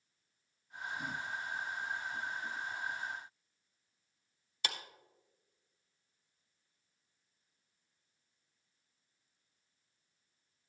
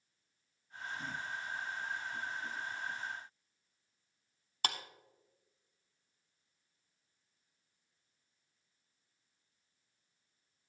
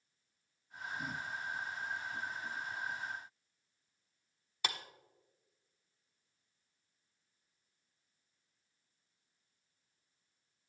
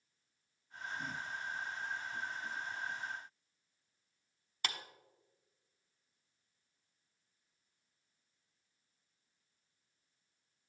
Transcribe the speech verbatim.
(no speech)